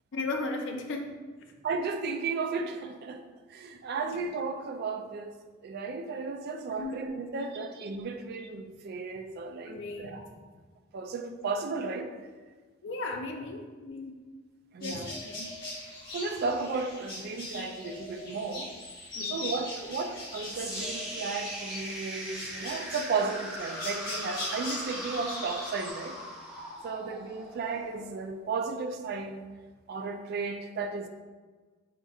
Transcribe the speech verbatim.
Never heard of it. I'm just thinking of it as we talk about this, right? I was just wondering, is there that in between phase or like that? Maybe. Possible, possible, right? Yeah, maybe. Maybe. Let's Yeah. see. So let's talk about uh, green flags a little bit more. So what what is the green flag for me is, you know, it's a positive flag. Like we have, I'm just thinking of stop sign, right? So the green flag is a positive sign or a trait that is